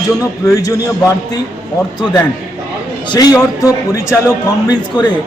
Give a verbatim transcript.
জন্য প্রয়োজনীয় বাড়তি অর্থ দেন। সেই অর্থ পরিচালক কনভিন্স করে